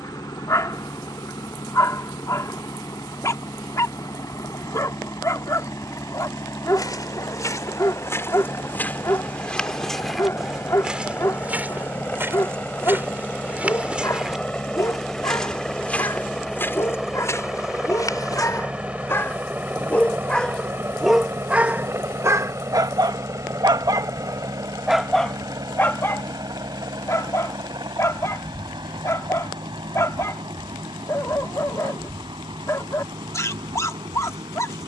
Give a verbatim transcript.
(no speech)